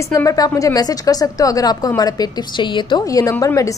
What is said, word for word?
इस नंबर पे आप मुझे मैसेज कर सकते हो अगर आपको हमारा पेड टिप्स चाहिए तो। ये नंबर मैं